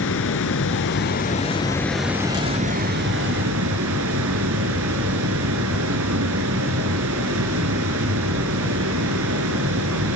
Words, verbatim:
(no speech)